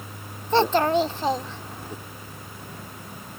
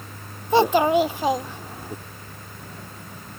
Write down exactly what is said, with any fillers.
Te trovi feo.